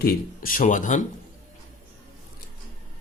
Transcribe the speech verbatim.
টির সমাধান।